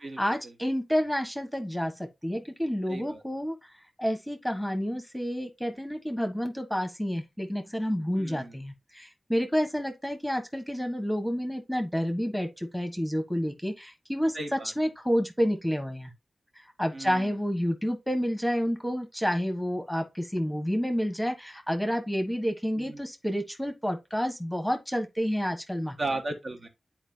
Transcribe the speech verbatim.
बिल्कुल, आज बिल्कुल। इंटरनेशनल तक जा सकती है क्योंकि सही लोगों बात। को ऐसी कहानियों से कहते हैं ना कि भगवन तो पास ही है, लेकिन अक्सर हम भूल जाते हुँ, हैं। मेरे को ऐसा लगता है कि आजकल के जन लोगों में ना इतना डर भी बैठ चुका है चीज़ों को लेके कि वो सही सच बात। में खोज पे निकले हुए हैं। अब चाहे हुँ, वो यूट्यूब पे मिल जाए उनको, चाहे वो आप किसी मूवी में मिल जाए। अगर आप ये भी देखेंगे हुँ, तो स्पिरिचुअल पॉडकास्ट बहुत चलते हैं आजकल मार्केट ज़्यादा में। चल रहे हैं।